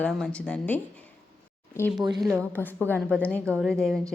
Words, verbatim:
చాలా మంచిదండి. ఈ పూజలో పసుపు గణపతిని, గౌరీదేవిని